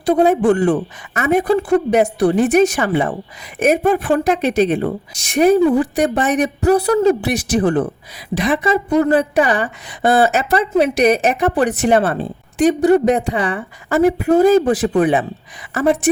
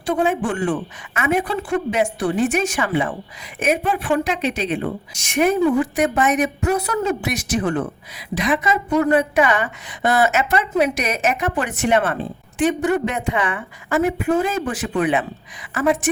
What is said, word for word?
গলায় বলল, আমি এখন খুব ব্যস্ত, নিজেই সামলাও। এরপর ফোনটা কেটে গেল। সেই মুহূর্তে বাইরে প্রচণ্ড বৃষ্টি হলো। ঢাকার পূর্ণ একটা অ্যাপার্টমেন্টে একা পড়েছিলাম আমি। তীব্র ব্যথা, আমি ফ্লোরেই বসে পড়লাম। আমার